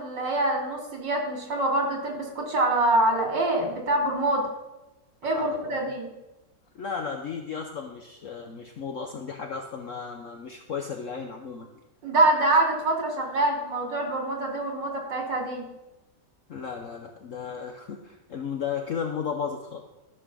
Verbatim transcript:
اللي هي النص ديت مش حلوه برضو، تلبس كوتشي على على ايه بتاع برمودا. ايه برمودا دي؟ لا لا، دي دي اصلا مش مش موضه اصلا، دي حاجه اصلا ما ما- مش كويسه للعين عموما. ده ده قعدت فتره شغال موضوع البرمودا دي والموضه بتاعتها دي. لا لا لا، ده الم- ده كده الموضه باظت خالص.